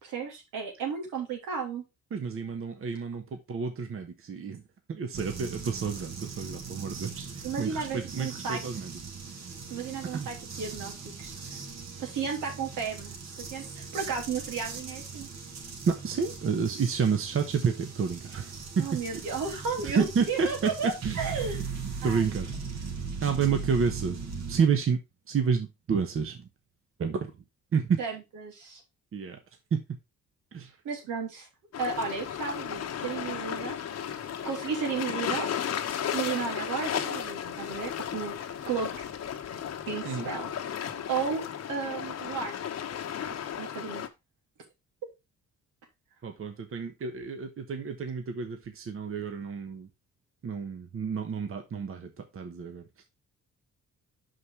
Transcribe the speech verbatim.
Percebes? É, é muito complicado. Pois, mas aí mandam, aí mandam para, para outros médicos e eu sei, eu estou só a usar, estou só a usar, pelo amor de Deus. Imagina haver um site, imagina haver um site de diagnósticos. Paciente está com febre. Paciente, por acaso, na triagem é assim. Não, sim, isso chama-se ChatGPT, estou a brincar. Oh meu Deus, oh meu Deus. Estou a brincar. Ah, bem uma cabeça. Possíveis, possíveis doenças. Tantas. Yeah. Mas pronto. Uh, olha, eu gostava de ser invisível. Consegui ser invisível. Imagina, olha, agora estás a ver? No cloak. Spell. Ou uh, voar. Oh, pronto, eu tenho, eu, eu, eu, tenho, eu tenho muita coisa ficcional e agora não. Não, não, não, dá, não dá a estar a dizer agora.